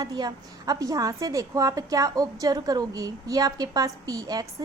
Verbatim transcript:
दिया। अब यहाँ से देखो आप क्या ऑब्जर्व करोगी, ये आपके पास पी एक्स